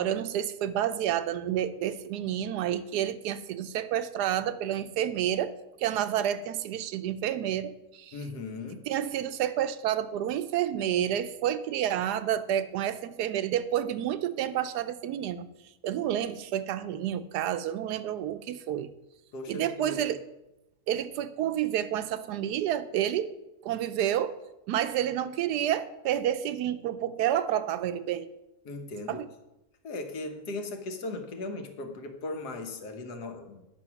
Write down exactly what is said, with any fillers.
Eu não sei se foi baseada nesse menino aí, que ele tinha sido sequestrado pela enfermeira, porque a Nazaré tinha se vestido de enfermeira, uhum. que tinha sido sequestrada por uma enfermeira e foi criada até com essa enfermeira, e depois de muito tempo acharam esse menino. Eu não lembro se foi Carlinho o caso, eu não lembro o que foi. Poxa, e depois ele, ele foi conviver com essa família, ele conviveu, mas ele não queria perder esse vínculo, porque ela tratava ele bem. Entendo. Sabe? É, que tem essa questão, né? Porque realmente, por, porque por mais ali na,